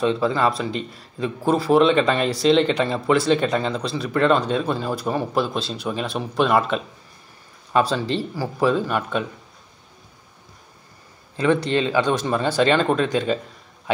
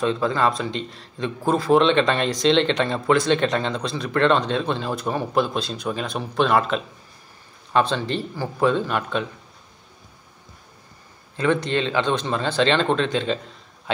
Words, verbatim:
So இது பார்த்தீங்கன்னா option D. இது குரூப் ஃபோரில் கேட்டாங்க, எஸ்ஏல கேட்டாங்க, போலீஸில் கேட்டாங்க. அந்த கொஸ்டின் ரிப்பீட்டடாக வந்துட்டு இருக்கு, கொஞ்சம் வச்சுக்கோங்க. முப்பது கொஸ்டின்ஸ் ஓகேங்களா. ஸோ முப்பது நாட்கள். ஆப்ஷன் டி முப்பது நாட்கள். எழுபத்தி ஏழு அடுத்த கொஸ்டின் பாருங்கள். சரியான கூட்டத்தை தேர்க.